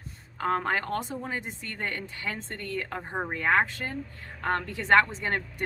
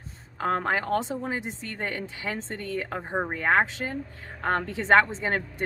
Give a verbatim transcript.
Um, I also wanted to see the intensity of her reaction um, because that was going to